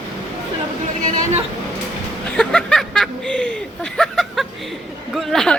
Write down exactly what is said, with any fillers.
Good luck.